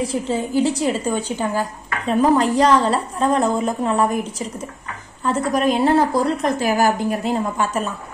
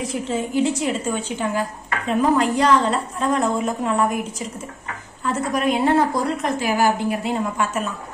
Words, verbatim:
வச்சுட்டு இடித்து எடுத்து வச்சுட்டாங்க. ரொம்ப மையாகலை, பரவாயில்ல, ஓரளவுக்கு நல்லாவே இடிச்சிருக்குது. அதுக்கு பிறகு என்னென்ன பொருட்கள் தேவை அப்படிங்கிறதையும் நம்ம பார்த்துடலாம்.